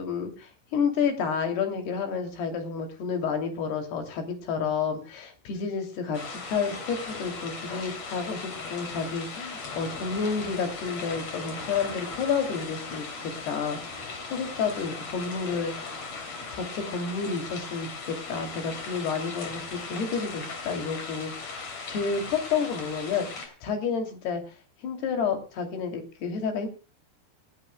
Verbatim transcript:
좀 힘들다 이런 얘기를 하면서 자기가 정말 돈을 많이 벌어서 자기처럼 비즈니스 같이 할 스태프들도 비즈니스하고 싶고 자기 어 전문기 같은 데 있어서 사람들이 편하게 일했으면 좋겠다. 소속사도 이렇게 건물을 자체 건물이 있었으면 좋겠다. 제가 돈을 많이 벌어서 그렇게 해드리고 싶다 이러고 제일 컸던 거 뭐냐면 자기는 진짜 힘들어 자기는 이렇게 회사가 힘